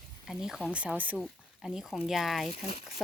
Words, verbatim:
อันนี้ของสาวสุอันนี้ของยายทั้ง